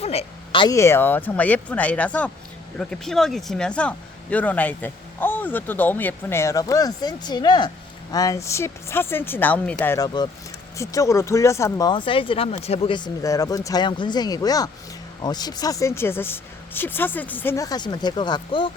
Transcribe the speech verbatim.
예쁜 아이예요. 정말 예쁜 아이라서 이렇게 피먹이 지면서 요런 아이들. 어 이것도 너무 예쁘네요 여러분. 센치는 한 십사 센티미터 나옵니다 여러분. 뒤쪽으로 돌려서 한번 사이즈를 한번 재보겠습니다 여러분. 자연 군생이고요. 어, 십사 센티미터에서 십사 센티미터 생각하시면 될 것 같고,